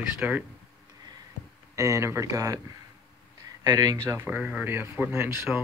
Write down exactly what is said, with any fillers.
Start, and I've already got editing software, I already have Fortnite installed.